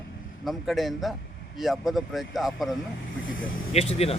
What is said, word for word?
ನಮ್ಮ ಕಡೆಯಿಂದ ಈ ಹಬ್ಬದ ಪ್ರಯುಕ್ತ ಆಫರನ್ನು ಬಿಟ್ಟಿದ್ದೇವೆ. ಎಷ್ಟು ದಿನ?